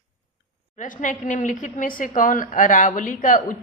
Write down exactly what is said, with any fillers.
प्रश्न एक, निम्नलिखित में से कौन अरावली का उच्च